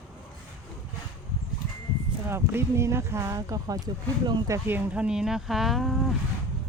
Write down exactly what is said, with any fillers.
สำหรับคลิปนี้นะคะก็ขอจบคลิปลงแต่เพียงเท่านี้นะคะ